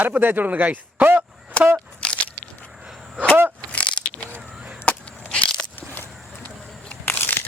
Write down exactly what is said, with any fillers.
അരപ്പ് തേച്ച് കൊടുക്കണം ഗൈസ്.